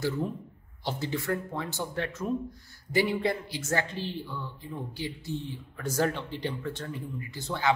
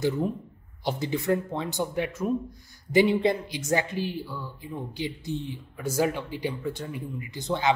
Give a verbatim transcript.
the room, of the different points of that room, then you can exactly uh, you know get the result of the temperature and humidity. So